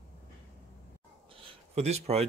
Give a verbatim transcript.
For this project,